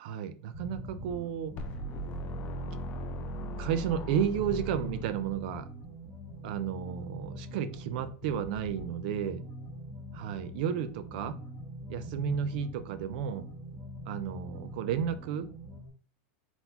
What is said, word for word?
はい、なかなかこう会社の営業時間みたいなものが、あの、しっかり決まってはないので、はい、夜とか休みの日とかでも、あの、こう連絡